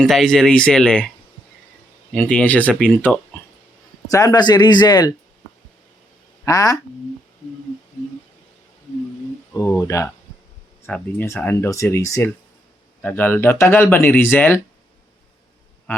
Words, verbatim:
tayo si Rizel eh. Yung tingin siya sa pinto. Saan ba si Rizel? Ha? Oh, da. Sabi niya saan daw si Rizel. Tagal daw. Tagal ba ni Rizel?